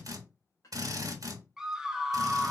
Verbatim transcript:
(no speech)